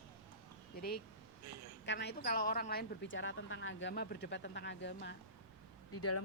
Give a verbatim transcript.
Jadi karena itu kalau orang lain berbicara tentang agama, berdebat tentang agama, di dalam